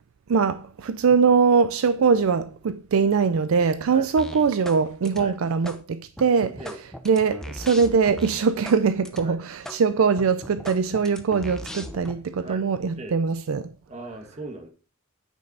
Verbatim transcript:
まあ普通の塩麹は売っていないので、乾燥麹を日本から持ってきて、でそれで一生懸命こう塩麹を作ったり醤油麹を作ったりってこともやってます。ああ、そうなんです。